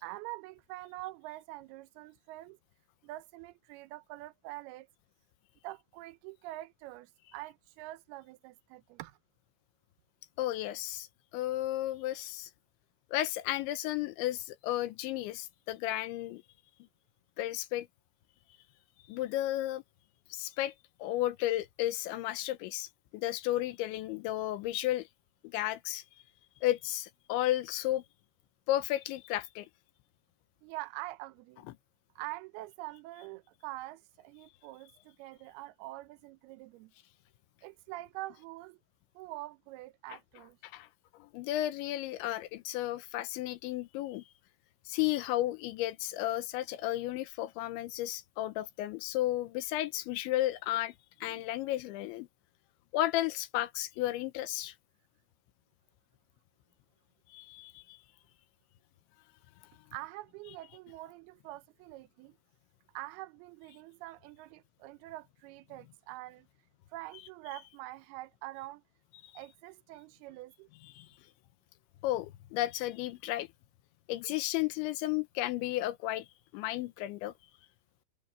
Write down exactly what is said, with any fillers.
I'm a big fan of Wes Anderson's films. The symmetry, the color palettes, the quirky characters. I just love his aesthetic. Oh yes, uh, Wes Wes Anderson is a genius. The grand perspective, the Spect Hotel is a masterpiece. The storytelling, the visual gags, it's all so perfectly crafted. Yeah, I agree. And the ensemble cast he pulls together are always incredible. It's like a who's who of great actors. They really are. It's a fascinating to see how he gets uh, such a unique performances out of them. So, besides visual art and language learning, what else sparks your interest? I have been getting more into philosophy lately. I have been reading some introdu- introductory texts and trying to wrap my head around existentialism. Oh, that's a deep dive. Existentialism can be a quite mind bender.